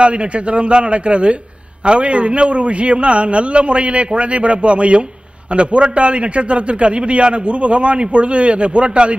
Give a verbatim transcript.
ஆதி நட்சத்திரம் தான் நடக்கிறது. ஆகவே என்ன ஒரு விஷயம்னா நல்ல முறையிலே குழந்தை பிறப்பு அமையும். அந்த புரட்டாதி நட்சத்திரத்திற்கு அதிபதியான குரு பகவான் இப்பொழுது அந்த புரட்டாதி